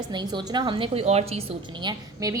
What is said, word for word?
नहीं सोचना, हमने कोई और चीज़ सोचनी है। May be